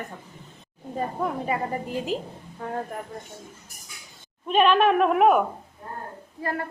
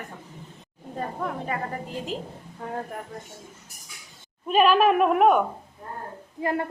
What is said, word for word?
দেখো আমি টাকাটা দিয়ে দিই আর তারপরে পূজা রান্না বান্না হলো? রান্না